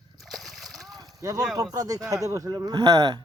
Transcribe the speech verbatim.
এবার টপটা দিয়ে খাইতে বসলাম না। হ্যাঁ